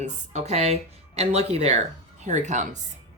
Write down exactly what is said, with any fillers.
Okay, and looky there, here he comes.